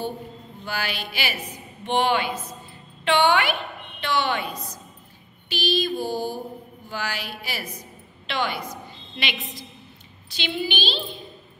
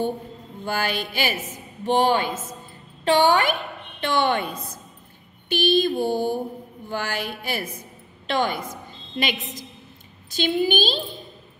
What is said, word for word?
Y S, boys. Toy, toys. T O Y S, toys. Next, chimney,